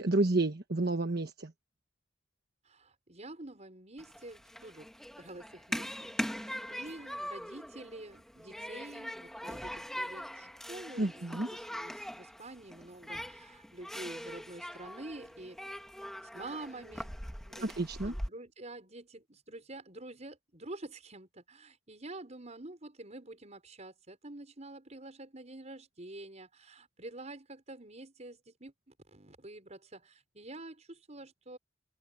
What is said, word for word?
друзей в новом месте? Я в новом месте буду пригласить вместе и родители детей, которые ходят в школу Мгм. здесь, в Испании много людей из родной страны, и с мамами, то есть Отлично. друзья, дети с друзья, друзья дружат с кем-то, и я думаю, ну вот и мы будем общаться. Я там начинала приглашать на день рождения, предлагать как-то вместе с детьми выбраться. И я чувствовала, что